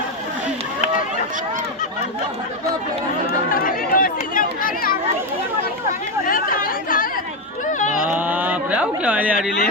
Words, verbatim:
બાપ રે આવું કેવાય યાર લે